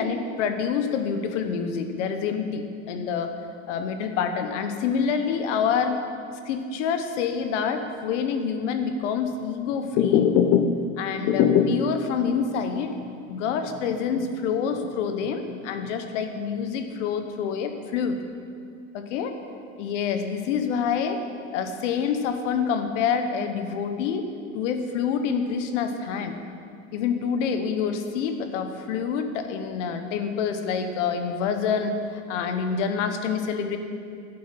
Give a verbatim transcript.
and it produce the beautiful music. There is empty in the uh, middle pattern. And similarly, our scriptures say that when a human becomes ego free and uh, pure from inside, God's presence flows through them, and just like music flows through a flute. Okay. Yes, this is why uh, saints often compare a devotee to a flute in Krishna's hand. Even today, we worship the flute in uh, temples like uh, in Vajan uh, and in Janmashtami celebration.